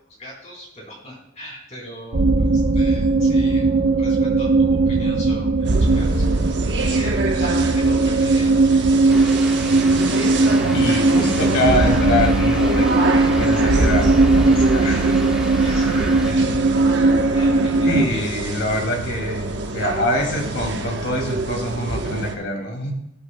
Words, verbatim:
los gatos, pero, pero, este, sí, respeto tu opinión sobre los perros. Sí, de verdad. Y justo acá entra el punto de y la verdad que a veces con, con todas sus cosas uno aprende a querer, ¿no?